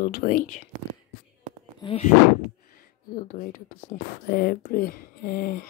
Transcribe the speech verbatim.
Tô doente. É. Tô doente, eu tô com febre. É.